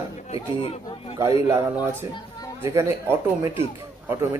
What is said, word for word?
একটি গাড়ি লাগানো আছে যেখানে অটোমেটিক অটোমেটিক